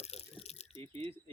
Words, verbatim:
ఈ ఫీజు